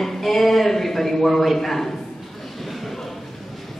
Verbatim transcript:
Everybody wore white bands.